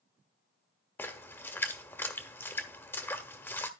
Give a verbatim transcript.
(no speech)